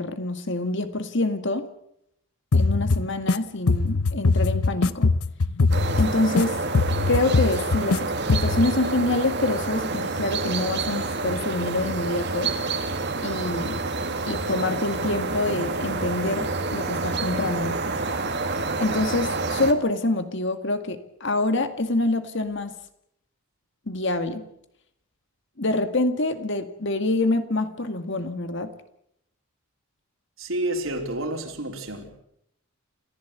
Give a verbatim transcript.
no sé, un diez por ciento en una semana sin entrar en pánico. Entonces, creo que sí, las aplicaciones son geniales, pero sabes que claro que no vas a necesitar ese dinero de inmediato y, y tomarte el tiempo de entender lo que estás comprando. Entonces, solo por ese motivo, creo que ahora esa no es la opción más viable. De repente de- debería irme más por los bonos, ¿verdad? Sí, es cierto, bonos es una opción.